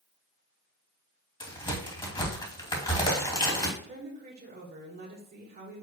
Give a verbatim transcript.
Turn the creature over and let us see how he